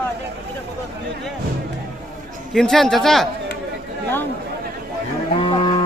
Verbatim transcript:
কিনছেন চাচা?